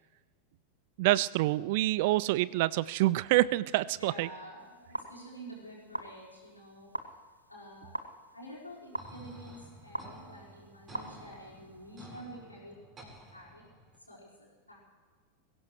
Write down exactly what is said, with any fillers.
That's true. We also eat lots of sugar. That's why. Yeah, especially in the beverage, you know. Uh, I don't know if Philippines have it, but in Malaysia and Indonesia we have it teh tarik. So it's a teh.